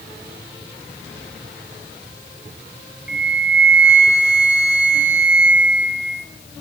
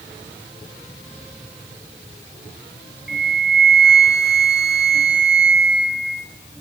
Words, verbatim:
(no speech)